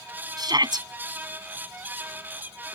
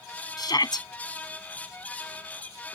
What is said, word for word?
Shit.